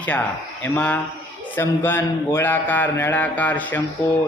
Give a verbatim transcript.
સંખ્યા એમાં સમઘન, ગોળાકાર, નળાકાર, શંકુ,